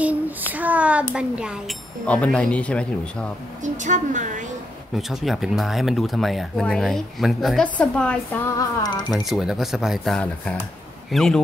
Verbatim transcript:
จินชอบบันไดอ๋อบันไดนี้ใช่ไหมที่หนูชอบจินชอบไม้หนูชอบทุกอย่างเป็นไม้มันดูทำไมอ่ะมันยังไงมันก็สบายตามันสวยแล้วก็สบายตาเหรอคะนี่รู้